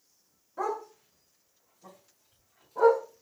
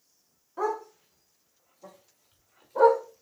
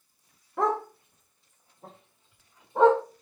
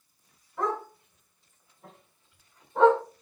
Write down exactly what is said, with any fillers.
(no speech)